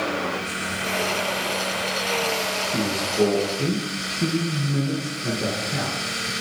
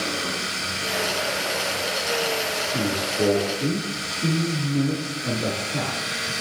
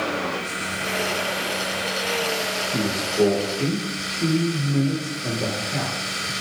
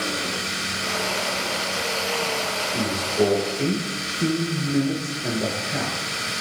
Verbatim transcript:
He was born eighteen minutes and a half